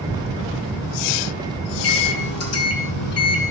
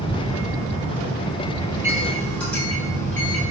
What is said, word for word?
(no speech)